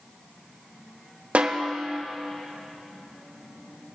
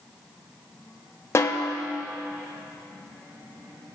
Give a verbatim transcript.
(no speech)